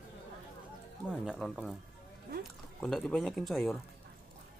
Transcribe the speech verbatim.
Banyak lontongnya. Hmm? Kok enggak dibanyakin sayur?